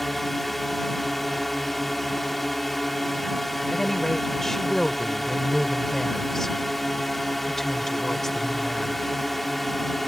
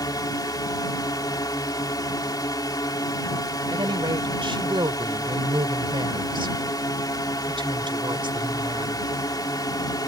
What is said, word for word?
At any rate, she will be when William Van return towards the new land.